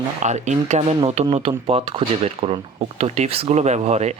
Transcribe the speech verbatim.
আর ইনকামের নতুন নতুন পথ খুঁজে বের করুন। উক্ত টিপসগুলো ব্যবহারে